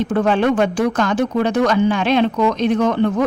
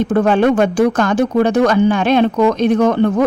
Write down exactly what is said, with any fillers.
ఇప్పుడు వాళ్ళు వద్దు కాదు కూడదు అన్నారే అనుకో, ఇదిగో నువ్వు